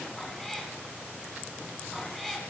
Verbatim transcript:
(no speech)